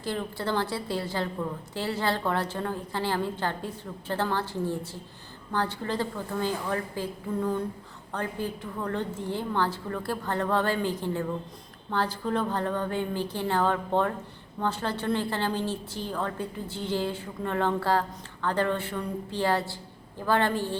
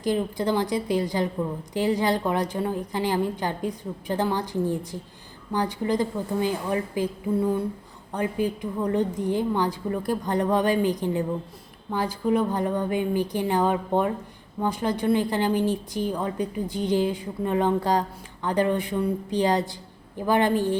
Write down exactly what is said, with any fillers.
আজকে রূপচাঁদা মাছের তেল ঝাল করব। তেল ঝাল করার জন্য এখানে আমি চার পিস রূপচাঁদা মাছ নিয়েছি। মাছগুলোতে প্রথমে অল্প একটু নুন, অল্প একটু হলুদ দিয়ে মাছগুলোকে ভালোভাবে মেখে নেব। মাছগুলো ভালোভাবে মেখে নেওয়ার পর মশলার জন্য এখানে আমি নিচ্ছি অল্প একটু জিরে, শুকনো লঙ্কা, আদা রসুন, পেঁয়াজ। এবার আমি এই